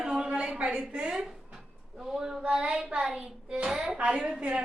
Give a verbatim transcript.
நூல்களை படித்து நூல்களை படித்து அறிவுத்திறன்